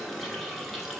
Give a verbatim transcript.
(no speech)